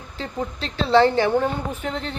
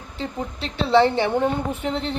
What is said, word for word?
প্রত্যেকটা লাইন এমন এমন কোশ্চেন আছে